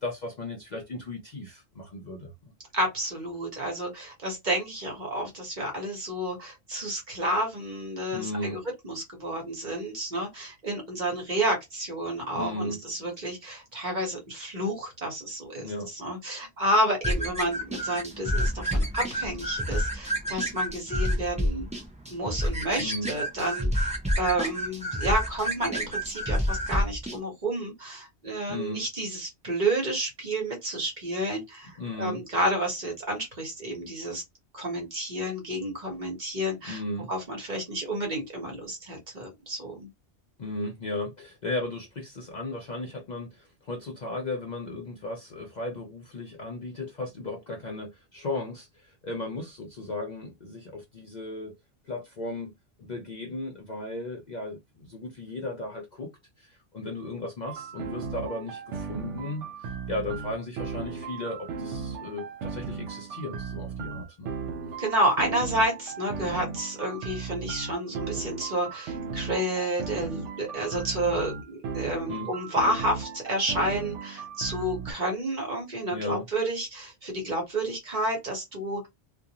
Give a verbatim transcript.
das, was man jetzt vielleicht intuitiv machen würde. Absolut. Also, das denke ich auch oft, dass wir alle so zu Sklaven des Mhm. Algorithmus geworden sind, ne, in unseren Reaktionen auch. Und es Mhm. ist wirklich teilweise 'n Fluch, dass es so Ja. ist, ne? Aber eben, wenn man mit seinem Business davon abhängig ist, dass man gesehen werden muss und Mhm. möchte, dann, ähm, ja, kommt man im Prinzip ja fast gar nicht drum herum, äh, Mhm. nicht dieses blöde Spiel mitzuspielen. Ähm, Mhm. grade was du jetzt ansprichst, eben dieses Kommentieren, Gegenkommentieren, Mhm. worauf man vielleicht nicht unbedingt immer Lust hätte, so. Mhm, ja. Ja, ja, aber du sprichst es an. Wahrscheinlich hat man heutzutage, wenn man irgendwas, äh, freiberuflich anbietet, fast überhaupt gar keine Chance. Äh, man muss sozusagen sich auf diese Plattform begeben, weil, ja, so gut wie jeder da halt guckt. Und wenn du irgendwas machst und wirst da aber nicht gefunden, ja, dann fragen sich wahrscheinlich viele, ob das, äh, tatsächlich existiert, so auf die Art, ne? Genau, einerseits, ne, gehört's irgendwie, finde ich, schon so 'n bisschen zur Credel also, zur ähm, Mhm. um wahrhaft erscheinen zu können irgendwie, ne, Ja. glaubwürdig für die Glaubwürdigkeit, dass du